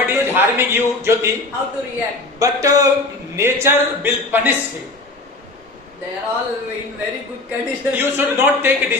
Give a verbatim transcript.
It is harming you, Jyoti. How to react? But uh, nature will punish you. They are all in very good condition. You should not take a decision.